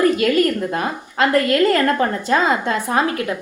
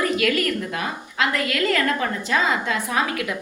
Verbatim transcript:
ஒரு எலி இருந்ததான். அந்த எலி என்ன பண்ணுச்சா த சாமி கிட்ட